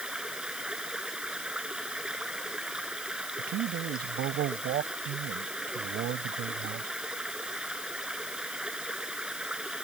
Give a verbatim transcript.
A few days, Bobo walked in toward the great house.